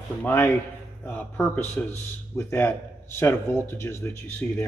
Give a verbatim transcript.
For my uh, purposes with that set of voltages that you see there,